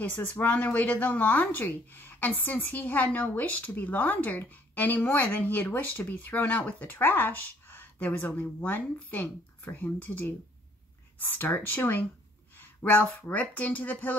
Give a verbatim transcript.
Pesos were on their way to the laundry, and since he had no wish to be laundered any more than he had wished to be thrown out with the trash, there was only one thing for him to do: start chewing. Ralph ripped into the pillow